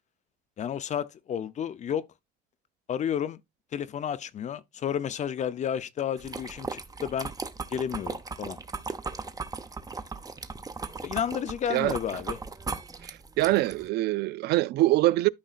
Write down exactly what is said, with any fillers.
Yani o saat oldu, yok. Arıyorum, telefonu açmıyor. Sonra mesaj geldi, "Ya, işte, acil bir işim çıktı da ben gelemiyorum." falan. İnandırıcı Ya gelmiyor be abi. Yani, eee, hani, bu olabilir.